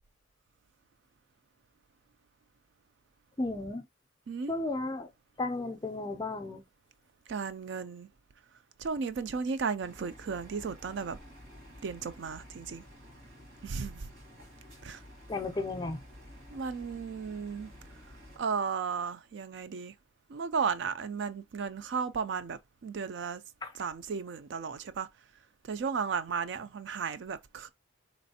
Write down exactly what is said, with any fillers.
หิงอืมช่วงเนี้ยการเงินเป็นไงบ้างอะการเงินช่วงนี้เป็นช่วงที่การเงินฝืดเคืองที่สุดตั้งแต่แบบเรียนจบมาจริงไหนมันเป็นยังไงๆมันเอ่อยังไงดีเมื่อก่อนอ่ะมันเงินเข้าประมาณแบบเดือนละสามสี่หมื่นตลอดใช่ปะแต่ช่วงหลังๆมาเนี้ยมันหายไปแบบ